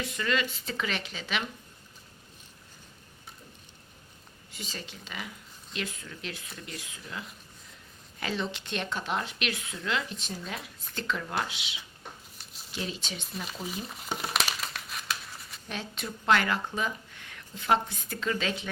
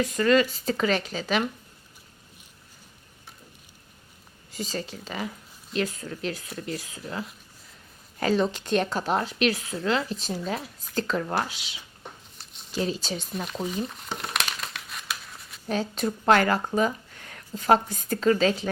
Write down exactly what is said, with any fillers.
Bir sürü sticker ekledim. Şu şekilde. Bir sürü, bir sürü, bir sürü. Hello Kitty'ye kadar bir sürü içinde sticker var. Geri içerisine koyayım. Ve Türk bayraklı ufak bir sticker da ekledim.